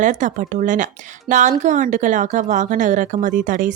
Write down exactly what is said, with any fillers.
தளர்த்தப்பட்டுள்ளன. நான்கு ஆண்டுகளாக வாகன இறக்குமதி தடை